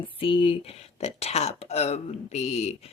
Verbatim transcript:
see the tap of the